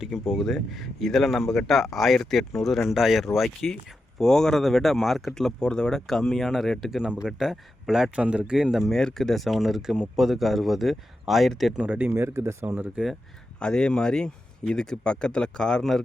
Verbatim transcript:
வரைக்கும் போகுது. இதில் நம்மக்கிட்ட ஆயிரத்தி எட்நூறு ரெண்டாயிரம் ரூபாய்க்கு போகிறத விட மார்க்கெட்டில் போகிறத விட கம்மியான ரேட்டுக்கு நம்மக்கிட்ட பிளாட்ஸ் வந்திருக்கு. இந்த மேற்கு திசை ஒன்று இருக்குது, முப்பதுக்கு அறுபது, ஆயிரத்தி எட்நூறு அடி மேற்கு திசை ஒன்று இருக்குது. அதே மாதிரி இதுக்கு பக்கத்தில் கார்னர்